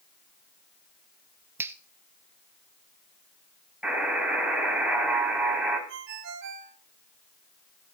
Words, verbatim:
(no speech)